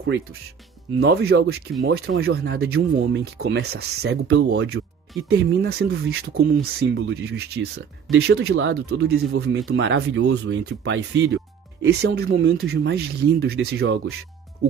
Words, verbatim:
Kratos. Nove jogos que mostram a jornada de um homem que começa cego pelo ódio e termina sendo visto como um símbolo de justiça. Deixando de lado todo o desenvolvimento maravilhoso entre o pai e filho, esse é um dos momentos mais lindos desses jogos. O